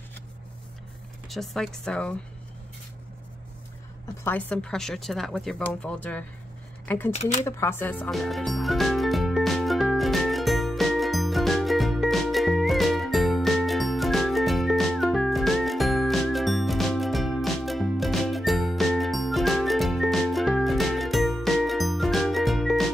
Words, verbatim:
just like so. Apply some pressure to that with your bone folder and continue the process on the other side.